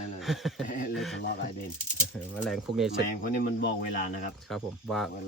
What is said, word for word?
เลยเลยทะเลาะกันเด่นแมลงพวกนี้แมลงพวกนี้มันบอกเวลานะครับครับผมว่า